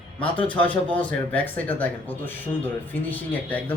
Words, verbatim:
মাত্র ছয়শো পঞ্চাশ এর ব্যাক সাইডটা দেখেন কত সুন্দর ফিনিশিং, একটা একদম